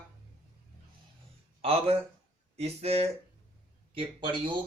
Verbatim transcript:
अब इस के प्रयोग